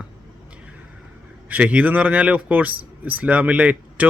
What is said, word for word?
ഷഹീദ് എന്ന് പറഞ്ഞാൽ of course ഇസ്ലാമിലെ ഏറ്റവും